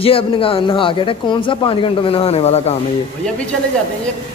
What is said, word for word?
ये अब नहा के कौन सा पाँच घंटों में नहाने वाला काम है ये? भैया भी चले जाते हैं ये।